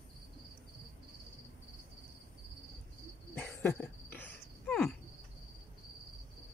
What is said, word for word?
hmm.